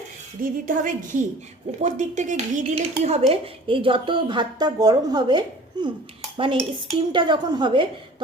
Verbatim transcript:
দিয়ে দিতে হবে ঘি। উপর দিক থেকে ঘি দিলে কি হবে, এই যত ভাতটা গরম হবে হুম মানে স্টিমটা যখন হবে